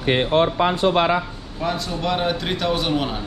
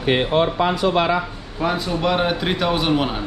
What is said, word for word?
okay, और पाँच सौ बारह पाँच सौ बारह थ्री थाउजेंड वन हंड्रेड